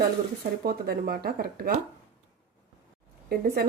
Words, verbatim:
నలుగురికి సరిపోతుంది అనమాట కరెక్ట్గా. ఎండు శనగ